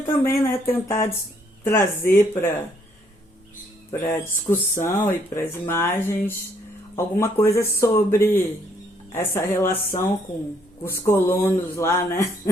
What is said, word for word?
Também, né, tentar trazer para para discussão e para as imagens alguma coisa sobre essa relação com, com os colonos lá, né?